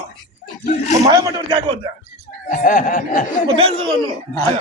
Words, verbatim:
மாயப்பட்டவர் கேட்க வந்தேன் பேசுறது ஒண்ணும்